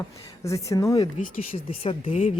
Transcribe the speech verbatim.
за ціною двісті шістдесят дев'ять.